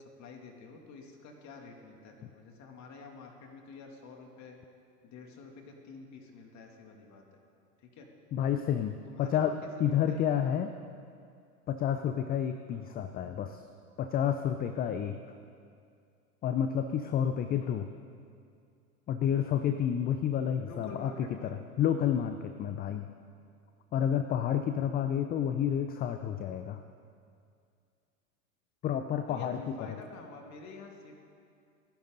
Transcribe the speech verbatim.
Supply देते हो तो इसका क्या रेट मिलता है तुमको? जैसे हमारे यहाँ मार्केट में तो यार सौ रुपए, डेढ़ सौ रुपए के तीन पीस मिलता है, ऐसी वाली बात है। ठीक है। भाई सेम। तो तुम्हारे पचास। वहाँ कैसे इधर मिलता है? क्या है, पचास रुपए का एक पीस आता है बस। पचास रुपए का एक, और मतलब कि सौ रुपए के दो, और डेढ़ सौ के तीन, वही वाला हिसाब लोकल आपके की मार्केट में? तरह लोकल मार्केट में भाई। और अगर पहाड़ की तरफ आ गए तो वही रेट साठ हो जाएगा, प्रॉपर तो यार पहाड़ फिर की तरह। फायदा कहाँ हुआ? मेरे यहाँ